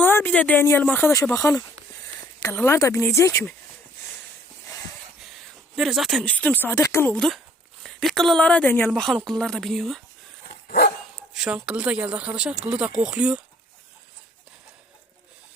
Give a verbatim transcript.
Bir de deneyelim arkadaşlar, bakalım. Kıllar da binecek mi? Böyle zaten üstüm sade kıl oldu. Bir kıllara deneyelim bakalım, kıllar da biniyor mu? Şu an kılı da geldi arkadaşlar. Kılı da kokluyor.